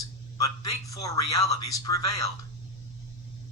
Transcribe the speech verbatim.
But Big Four realities prevailed.